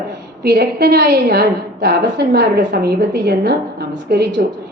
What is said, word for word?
വിരക്തനായ ഞാൻ താപസന്മാരുടെ സമീപത്ത് ചെന്ന് നമസ്കരിച്ചു.